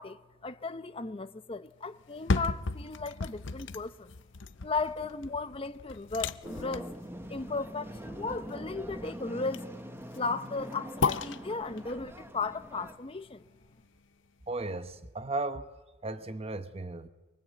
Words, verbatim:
utterly unnecessary, and came back feel like a different person. Lighter, more willing to embrace, embrace imperfection, more willing to take risks. Laughter, absolutely, they are underrated part of transformation. Oh yes, I have had similar experience.